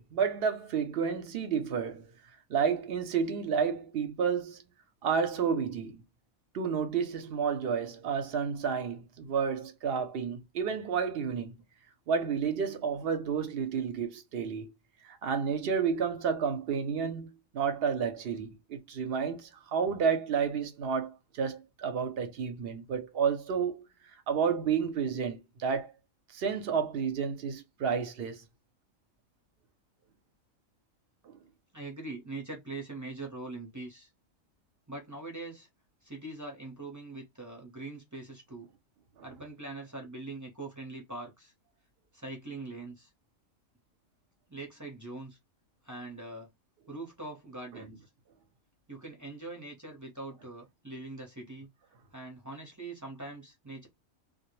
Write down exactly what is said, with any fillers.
but the frequency differ. Like in city life peoples are so busy to notice small joys, a sunshine, birds clapping, even quiet evening. What villages offer those little gifts daily, and nature becomes a companion, not a luxury. It reminds how that life is not just about achievement but also about being present. That sense of presence is priceless. I agree, nature plays a major role in peace. But nowadays, cities are improving with uh, green spaces too. Urban planners are building eco friendly parks, cycling lanes, lakeside zones, and uh, rooftop gardens. You can enjoy nature without uh, leaving the city, and honestly, sometimes nature